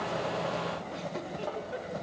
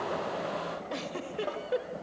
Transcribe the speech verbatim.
(no speech)